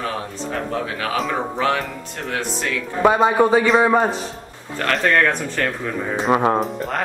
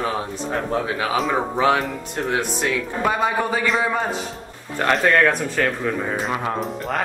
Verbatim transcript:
I love it. Now I'm gonna run to the sink. Bye, Michael. Thank you very much. I think I got some shampoo in my hair. Uh-huh.